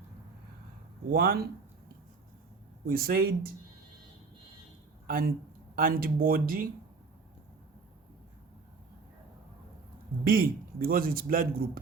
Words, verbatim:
One, we said an antibody. B, because it's blood group